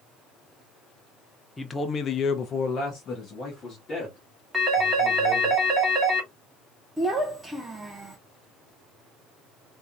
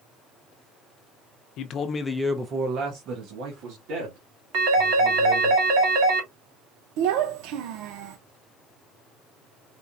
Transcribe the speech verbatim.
He told me the year before last that his wife was dead. Nota.